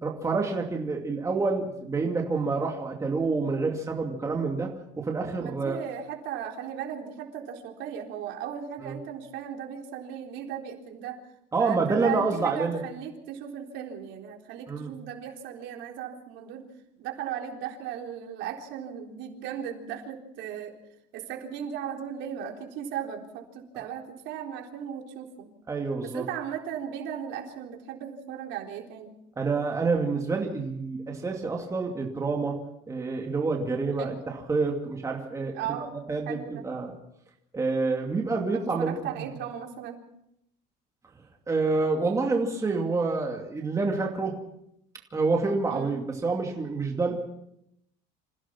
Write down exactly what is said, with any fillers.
فرش لك الاول باين لك هم راحوا قتلوه من غير سبب وكلام من ده، وفي الاخر ما دي حتة خلي بالك، دي حتة تشويقية. هو أول حاجة أنت مش فاهم ده بيحصل ليه، ليه ده بيقتل ده. اه ما فأنت ده اللي انا ده دي قصدي حاجة عليه. هتخليك تشوف الفيلم، يعني هتخليك تشوف مم. ده بيحصل ليه. أنا عايزة أعرف هما دول دخلوا عليك دخلة الأكشن دي الجامدة، دخلت آه، السكاكين دي على طول ليه بقى؟ أكيد في سبب، فبتبقى تتفاعل مع الفيلم وتشوفه. ايوه بس أنت بالظبط. عامة بعيد عن الأكشن بتحب تتفرج على إيه تاني؟ انا انا بالنسبه لي الاساسي اصلا الدراما، آه، اللي هو الجريمه، حلو. التحقيق، مش عارف ايه بتبقى اه الحاجات دي حلو ده. بتبقى آه، بيبقى طب بيطلع اتفرجت على ايه من. دراما مثلا؟ أه والله بصي، هو اللي انا فاكره هو فيلم عظيم، بس هو مش مش ده